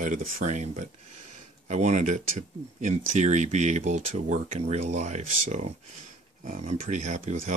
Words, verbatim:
side of the frame, but I wanted it to, in theory, be able to work in real life, so um, I'm pretty happy with how